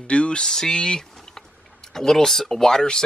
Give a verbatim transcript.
do see little water